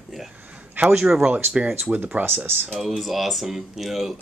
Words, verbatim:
Yeah. How was your overall experience with the process? Oh, it was awesome. You know,